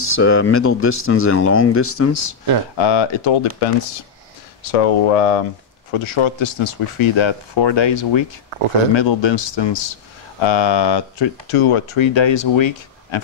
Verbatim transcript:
uh, middle distance and long distance. Yeah. Uh, it all depends. So um, for the short distance, we feed at four days a week. Okay. For the middle distance, uh, two or three days a week.